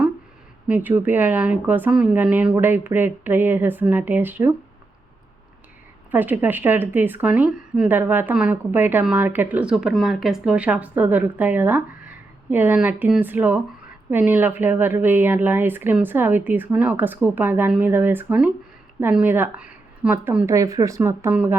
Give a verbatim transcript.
మీకు చూపించడానికి కోసం ఇంకా నేను కూడా ఇప్పుడే ట్రై చేసేస్తున్నా టేస్ట్. ఫస్ట్ కస్టర్డ్ తీసుకొని తర్వాత మనకు బయట మార్కెట్లో సూపర్ మార్కెట్స్లో షాప్స్లో దొరుకుతాయి కదా, ఏదైనా టిన్స్లో వెనీలా ఫ్లేవర్వి అట్లా ఐస్ క్రీమ్స్ అవి తీసుకొని ఒక స్కూప్ దాని మీద వేసుకొని దాని మీద మొత్తం డ్రై ఫ్రూట్స్ మొత్తం